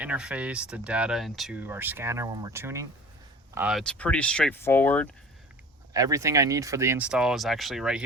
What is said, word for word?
interface the data into our scanner when we're tuning. Uh, it's pretty straightforward. Everything I need for the install is actually right here.